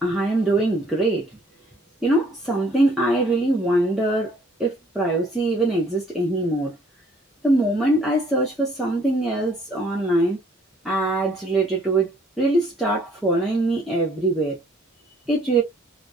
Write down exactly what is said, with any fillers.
I am doing great. You know, something I really wonder if privacy even exists anymore. The moment I search for something else online, ads related to it really start following me everywhere. It really